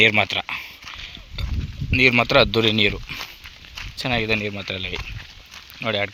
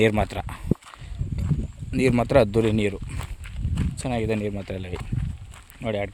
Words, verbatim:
ನೀರು ಮಾತ್ರ ನೀರು ಮಾತ್ರ ಅದ್ದೂರಿ ನೀರು ಚೆನ್ನಾಗಿದೆ ನೀರು ಮಾತ್ರ ಅಲ್ಲಿ ನೋಡಿ.